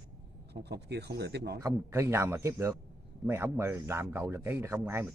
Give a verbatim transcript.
Không không kia không thể tiếp nối. Không, khi nào mà tiếp được mấy ổng mà làm rồi là cái không ai mà